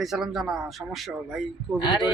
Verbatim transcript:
সালাম জানা সমস্যা ভাই।